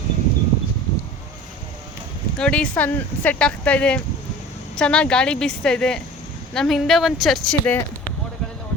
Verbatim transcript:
ನೋಡಿ ಸನ್ ಸೆಟ್ ಆಗ್ತಾ ಇದೆ, ಚೆನ್ನಾಗಿ ಗಾಳಿ ಬೀಸ್ತಾ ಇದೆ. ನಮ್ಮ ಹಿಂದೆ ಒಂದು ಚರ್ಚ್ ಇದೆ.